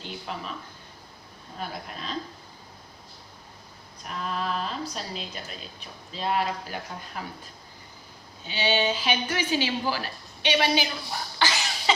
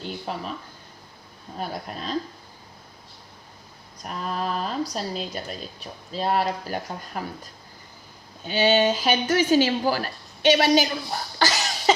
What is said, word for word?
dhiifama haala kanaan saamsannee jirra jechuudha. Yaa Rabbi laka alhamd. Hedduu isiniin boona eebannee dhufa.